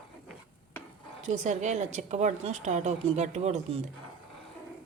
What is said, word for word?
చూసారుగా ఇలా చిక్కబడటం స్టార్ట్ అవుతుంది, గట్టిపడుతుంది.